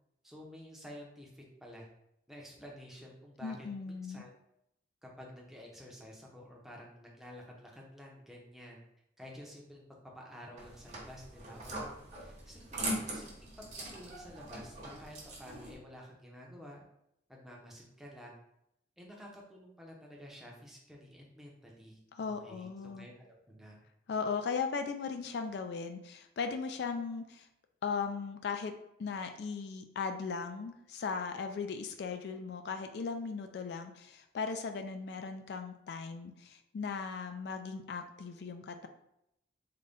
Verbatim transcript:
So, may scientific pala na explanation kung bakit Mm. minsan kapag nag-e-exercise ako or parang naglalakad-lakad lang ganyan, kahit yung simpleng pagpapaaraw lang sa labas 'di ba or simpleng simpleng pagpipil lang sa labas na kahit papaano, eh, wala kang ginagawa, nagmamasid ka lang, eh, nakakatulong pala talaga siya physically and mentally. Okey, so Oo. ngayon alam ko na. Oo, kaya puwede mo rin siyang gawin. Puwede mo siyang, um, kahit na i-add lang sa everyday schedule mo kahit ilang minuto lang para sa gano'n meron kang time na maging active yung kata